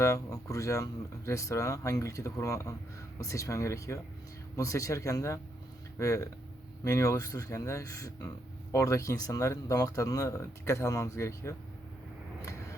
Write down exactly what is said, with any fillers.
kuracağım restoranı hangi ülkede kurmamı seçmem gerekiyor. Bunu seçerken de ve menüyü oluştururken de şu, oradaki insanların damak tadını dikkate almamız gerekiyor.